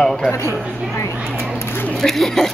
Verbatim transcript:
Oh, okay. Okay, all right.